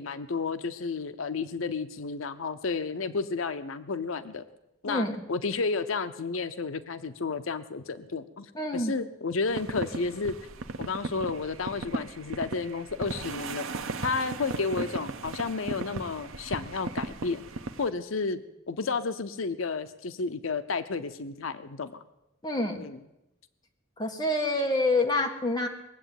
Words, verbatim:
蛮多，就是呃离职的离职，然后所以内部资料也蛮混乱的。那我的确也有这样的经验，所以我就开始做了这样子的整顿。嗯、可是我觉得很可惜的是，我刚刚说了，我的单位主管其实在这间公司二十年了，他会给我一种好像没有那么想要改变，或者是我不知道这是不是一个就是一个待退的心态，你懂吗？嗯，可是那那